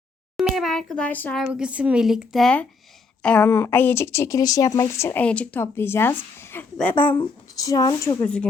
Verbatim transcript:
Merhaba arkadaşlar, bugün sizinle birlikte um, ayıcık çekilişi yapmak için ayıcık toplayacağız. Ve ben şu an çok üzgünüm.